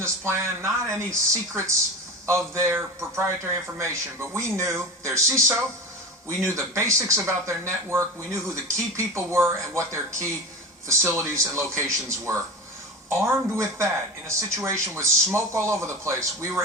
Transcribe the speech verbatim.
business plan, not any secrets of their proprietary information, but we knew their C I S O, we knew the basics about their network, we knew who the key people were and what their key facilities and locations were. Armed with that, in a situation with smoke all over the place, we were